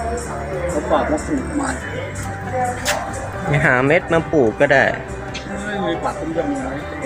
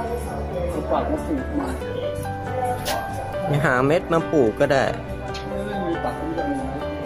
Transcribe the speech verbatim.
ปอกมาสูบมาไปหาเม็ดมาปลูกก็ได้ไม่มีปัดต้นยำน้อย